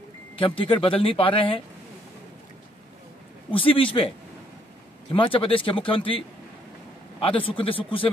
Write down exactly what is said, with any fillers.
कि हम टिकट बदल नहीं पा रहे हैं। उसी बीच में हिमाचल प्रदेश के मुख्यमंत्री आदरणीय सुखविंदर सुक्खू से